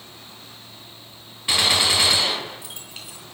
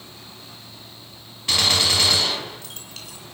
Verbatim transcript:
(no speech)